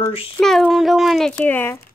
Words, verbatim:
No, the one that you have.